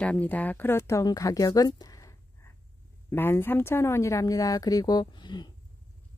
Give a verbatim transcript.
합니다. 크로톤 가격은 만 삼천 원이랍니다. 그리고